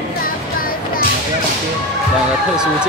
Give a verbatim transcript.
两个特殊